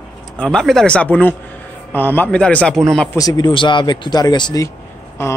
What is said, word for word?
Uh, map me tare sa pour nous. Uh, map me tare sa pour nous. M'a poster vidéo ça avec tout adresse li.